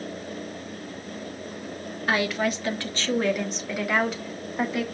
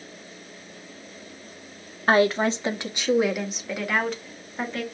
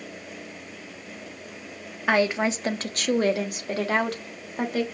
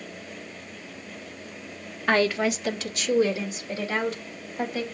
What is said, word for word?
I advised them to chew it and spit it out, but they